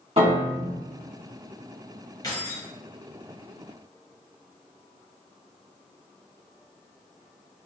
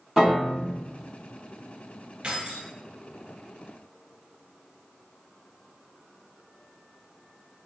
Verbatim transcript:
(no speech)